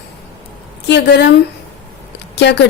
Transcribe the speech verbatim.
कि अगर हम क्या कर